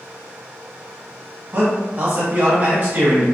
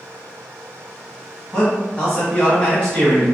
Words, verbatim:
Put, I'll set the automatic steering.